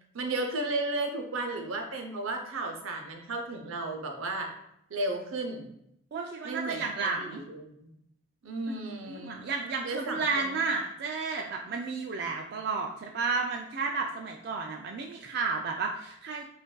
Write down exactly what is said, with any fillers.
มันเยอะขึ้นเรื่อยๆทุกวันหรือว่าเป็นเพราะว่าข่าวสารมันเข้าถึงเราแบบว่าเร็วขึ้นว่าคิดว่าน่าจะไม่เหมือนอย่างหลัง อดีตอืมันมอย่างอย่างด้วยสังคม เทอร์บูแลนน่ะเจ๊แบบมันมีอยู่แล้วตลอดใช่ปะมันแค่แบบสมัยก่อนอ่ะมันไม่มีข่าวแบบว่าใคร